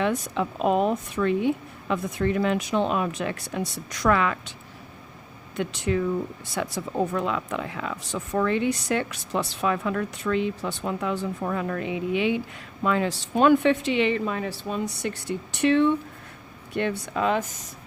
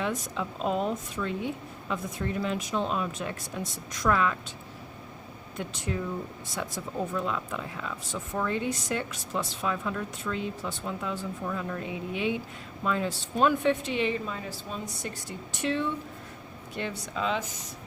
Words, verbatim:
of all three of the three-dimensional objects and subtract the two sets of overlap that I have. So four eighty-six plus five hundred three plus one thousand four hundred eighty-eight minus one fifty-eight minus one sixty-two gives us